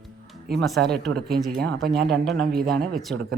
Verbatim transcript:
ഈ മസാല ഇട്ട് കൊടുക്കുകയും ചെയ്യാം. അപ്പോൾ ഞാൻ രണ്ടെണ്ണം വീതമാണ് വെച്ച് കൊടുക്കുന്നത്.